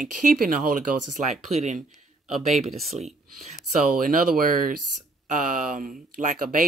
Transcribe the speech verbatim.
And keeping the Holy Ghost is like putting a baby to sleep. So in other words, um, like a baby.